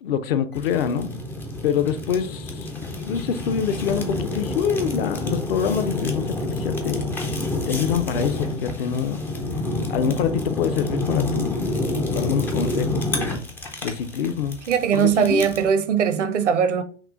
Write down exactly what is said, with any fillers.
lo que se me ocurriera, ¿no? Pero después, pues estuve investigando un poquito y sí, la, los programas de inteligencia artificial te, te ayudan para eso, fíjate, ¿no? A lo mejor a ti te puede servir para, tu, para algunos consejos de ciclismo. Fíjate que no sabía, pero es interesante saberlo.